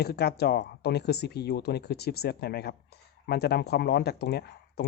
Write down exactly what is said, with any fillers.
นี่คือการ์ดจอตรงนี้คือ ซี พี ยู ตัวนี้คือชิปเซตเห็นไหมครับมันจะนำความร้อนจากตรงเนี้ยตรง